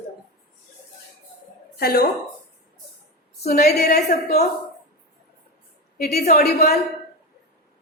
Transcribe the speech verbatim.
Hello, सुनाई दे रहा है सबको? It is Audible?